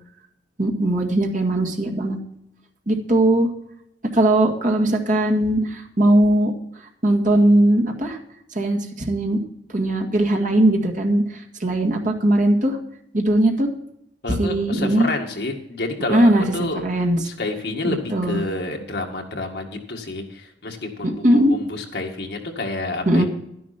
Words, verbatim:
Mhm, wajahnya kayak manusia banget, gitu. Nah, kalau kalau misalkan mau nonton, apa, science fiction yang punya pilihan lain gitu kan, selain apa kemarin tuh judulnya tuh, Kalau si nggak ini Severance sih. Jadi kalau ah, aku nah si tuh Severance, Skyfi-nya lebih gitu. ke drama-drama gitu sih. Meskipun Mhm, bumbu-bumbu Skyfi-nya tuh kayak apa ya? mhm.